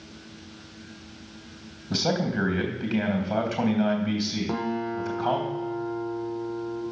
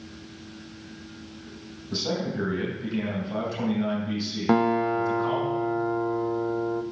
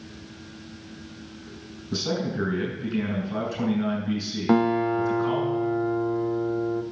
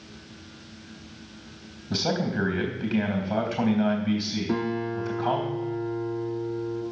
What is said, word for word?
The second period began in five twenty-nine B C with the column.